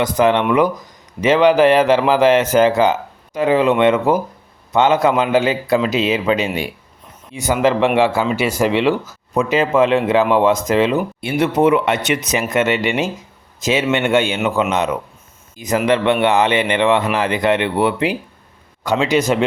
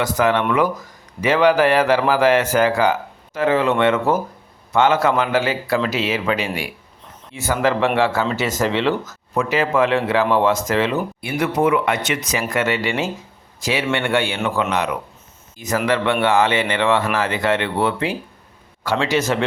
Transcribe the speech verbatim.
దేవస్థానంలో దేవాదాయ ధర్మాదాయ శాఖ ఉత్తర్వుల మేరకు పాలక మండలి కమిటీ ఏర్పడింది. ఈ సందర్భంగా కమిటీ సభ్యులు పొట్టేపాలెం గ్రామ వాస్తవ్యులు ఇందుపూరు అచ్యుత్ శంకర్ రెడ్డిని చైర్మన్గా ఎన్నుకున్నారు. ఈ సందర్భంగా ఆలయ నిర్వహణ అధికారి గోపి కమిటీ సభ్యులు